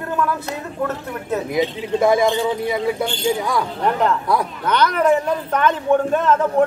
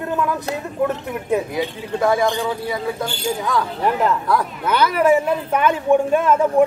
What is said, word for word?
திருமணம் செய்து கொடுத்து விட்டேன். நீ எத்தனைக்கு தாலி அறக்கிறோம், நீ எங்களுக்கு தானே சரி. ஆ வேண்டாம், நாங்கட எல்லாரும் தாலி போடுங்க, அதை போடு